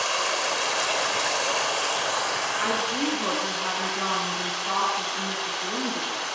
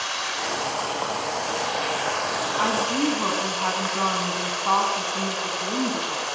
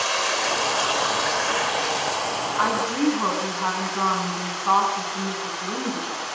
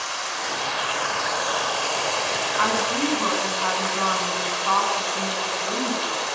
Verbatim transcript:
As usual, you haven't drawn me these boxes to make this room bigger.